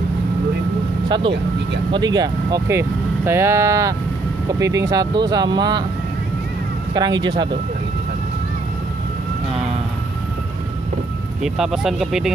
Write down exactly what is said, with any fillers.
sepuluh ribu. Satu? Tiga. Oh tiga. Oke. Saya kepiting satu sama kerang hijau satu. Kerang hijau satu. Nah, kita pesan kepiting